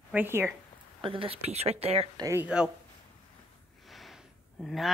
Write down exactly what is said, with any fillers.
Right here. Look at this piece right there. There you go. Nice.